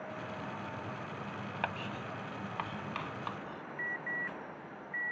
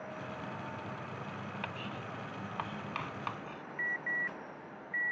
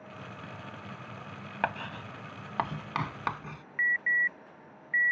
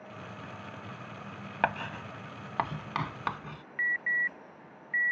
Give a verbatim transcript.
(no speech)